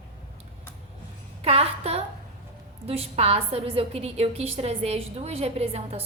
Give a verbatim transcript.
Carta dos pássaros, eu, queria, eu quis trazer as duas representações